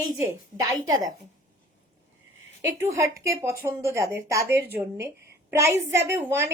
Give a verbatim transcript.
এই যে ডাইটা দেখো, একটু হটকে পছন্দ যাদের তাদের জন্য প্রাইস যাবে ওয়ান